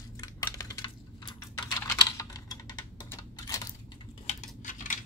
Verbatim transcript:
(no speech)